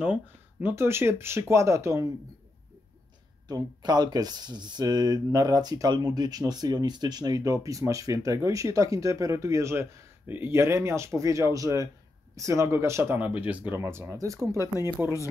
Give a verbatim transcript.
no to się przykłada tą, tą kalkę z, z narracji talmudyczno-syjonistycznej do Pisma Świętego i się tak interpretuje, że Jeremiasz powiedział, że synagoga szatana będzie zgromadzona. To jest kompletne nieporozumienie.